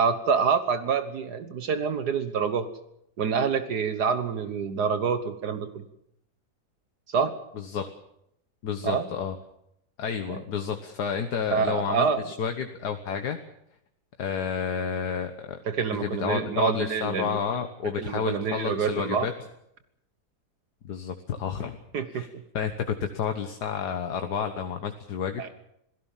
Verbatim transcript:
هت- هقطعك بقى في دي، انت مش شايل هم غير الدرجات، وان اهلك يزعلوا من الدرجات والكلام ده كله، صح؟ بالظبط. بالظبط اه. اه. ايوه بالظبط، فانت لو ما اه عملتش آه. واجب او حاجه، آه فاكر بت- لما كنا بتقعد بن- بتقعد نقعد ننقل للساعه ال- أربعة فاكر لما وبتحاول كنا بننقل تخلص الواجبات من بعض. الواجبات. بالظبط اه. فانت كنت بتقعد للساعه أربعة لو ما عملتش الواجب،